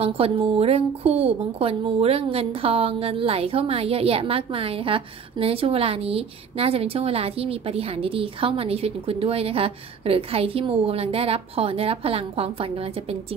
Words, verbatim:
บางคนมูเรื่องคู่บางคนมูเรื่องเงินทองเงินไหลเข้ามาเยอะแยะมากมายนะคะในช่วงเวลานี้น่าจะเป็นช่วงเวลาที่มีปาฏิหาริย์ดีๆเข้ามาในชีวิตของคุณด้วยนะคะหรือใครที่มูกำลังได้รับพรได้รับพลังความฝันกำลังจะเป็นจริง